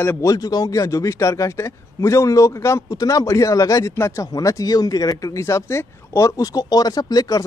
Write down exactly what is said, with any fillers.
पहले बोल चुका हूँ कि हाँ जो भी स्टार कास्ट है मुझे उन लोगों का काम उतना बढ़िया ना लगा है जितना अच्छा होना चाहिए उनके कैरेक्टर के हिसाब से, और उसको और अच्छा प्ले कर